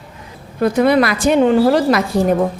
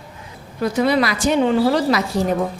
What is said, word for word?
প্রথমে মাছে নুন হলুদ মাখিয়ে নেব।